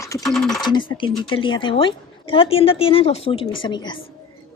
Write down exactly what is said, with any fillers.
¿Qué tienen aquí en esta tiendita el día de hoy? Cada tienda tiene lo suyo, mis amigas.